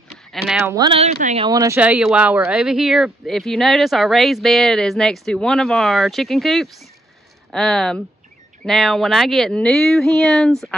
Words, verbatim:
And now one other thing I want to show you while we're over here. If you notice, our raised bed is next to one of our chicken coops. Um, now when I get new hens,